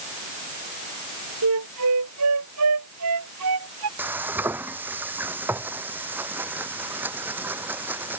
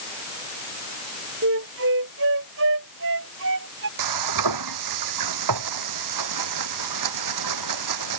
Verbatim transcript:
(no speech)